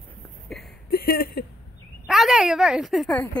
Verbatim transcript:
Okay, you're first.